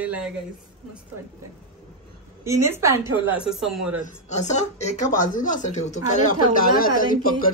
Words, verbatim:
मस्त वाटतंय. हिनेच पॅन्ट ठेवला असं समोरच, असं एका बाजूला असं ठेवतो कारण आपण डाव्या हाताने पकड